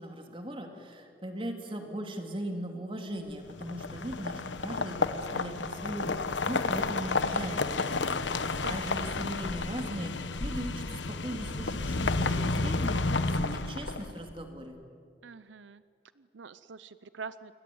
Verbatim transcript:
разговора появляется больше взаимного уважения, потому что видно, что каждый стоят на своем, ну, поэтому не нравится. Даже если мнения разные, люди учатся спокойно слушать друг друга, честность в разговоре. Мгм. Ну, слушай, прекрасно